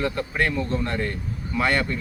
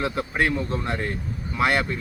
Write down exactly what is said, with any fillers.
प्रेम उगवणारे मायापी